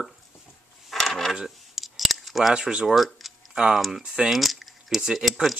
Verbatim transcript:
where is it? Last resort um, thing, because it, it puts